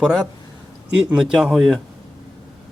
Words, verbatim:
вперед і натягує